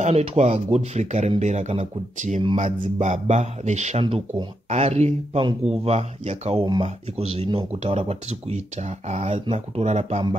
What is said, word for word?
Anoitwa Godfrey Karembera kana kuti madzibaba veshanduko ari panguva yakaoma iko zvino kutaura kwatiri kuita haana kutorara pamba.